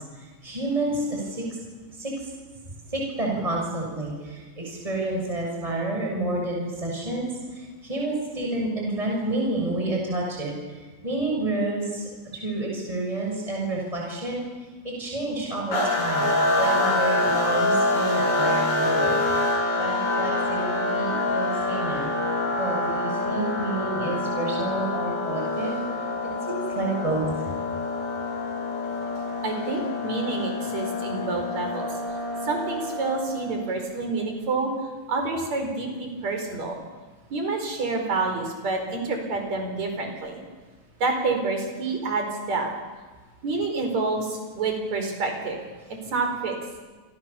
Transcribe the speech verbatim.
Humans seek, seek, seek them constantly. Experiences matter more than possessions. Humans didn't invent meaning, we attach it. Meaning grows through experience and reflection. It changed over time. Grandmother always needed clarity. When flexibility needs meaning. Well, do you think meaning is personal or collective? It seems like both. I think meaning exists in both levels. Some things feel universally meaningful, others are deeply personal. Humans share values but interpret them differently. That diversity adds depth. Meaning evolves with perspective. It's not fixed.